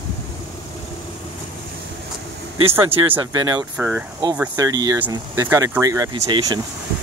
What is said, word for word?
These Frontiers have been out for over thirty years and they've got a great reputation.